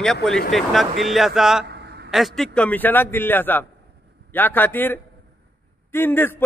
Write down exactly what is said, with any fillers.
ह्या पोलीस स्टेशनाक दिल्ले आसा, एसटी कमिशनाक दिल्ले आसा. ह्या खातीर तीन दीस